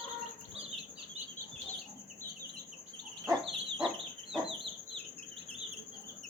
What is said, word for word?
(no speech)